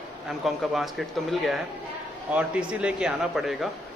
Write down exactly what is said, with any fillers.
M com का marksheet तो मिल गया है और टीसी लेके आना पड़ेगा